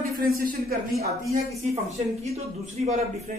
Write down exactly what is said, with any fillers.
differentiation करनी आती है किसी फंक्शन की तो दूसरी बार आप डिफरेंशिएट